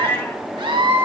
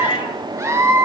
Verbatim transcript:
(no speech)